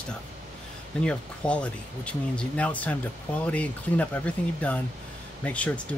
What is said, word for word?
stuff. Then you have quality, which means now it's time to quality and clean up everything you've done, make sure it's doing